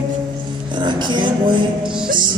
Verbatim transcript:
and I can't wait to see